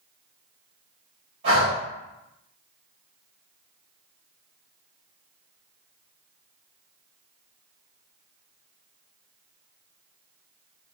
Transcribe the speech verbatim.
(no speech)